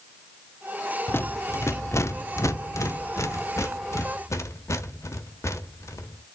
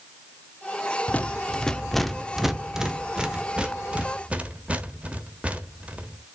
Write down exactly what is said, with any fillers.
(no speech)